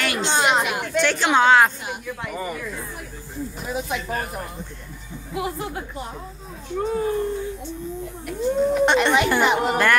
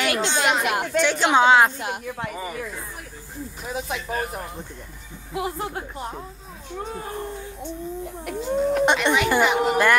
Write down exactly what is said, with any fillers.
Thanks. Take them off. Year by year. So it looks like Bozo. Look at it. Bozo the clown. Oh, I like that little.